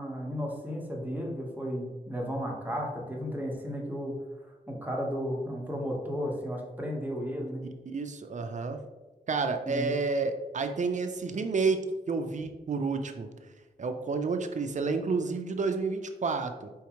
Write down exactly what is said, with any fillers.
a inocência dele, que foi levar uma carta, teve um trencina que o, um cara do, um promotor, assim, eu acho que prendeu ele, né? Isso, aham. Uhum. Cara, é... aí tem esse remake que eu vi por último, é o Conde de Monte Cristo, ele é inclusive de dois mil e vinte e quatro,